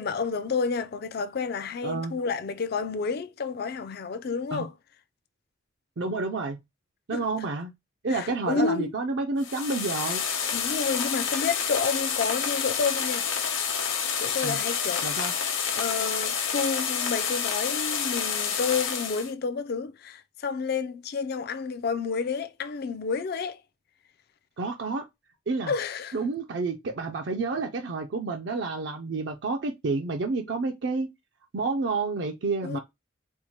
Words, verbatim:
Mà ông giống tôi nha, có cái thói quen là hay Ờ, thu lại mấy cái gói muối trong gói hảo hảo các thứ đúng không? đúng rồi, đúng rồi, nó ngon mà. Ý là cái thời đó làm gì Ừ, có nước mấy cái nước chấm bây giờ. đúng rồi, nhưng mà không biết chỗ ông có như chỗ tôi không nhỉ? Chỗ tôi là hay kiểu Làm sao? ờ, thu mấy cái gói mì tô, muối mì tô các thứ, xong lên chia nhau ăn cái gói muối đấy, ăn mình muối rồi ấy. Có có ý là đúng, tại vì cái bà bà phải nhớ là cái thời của mình đó là làm gì mà có cái chuyện mà giống như có mấy cái món ngon này kia Ừ, mà